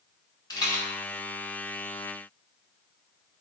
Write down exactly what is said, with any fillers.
(no speech)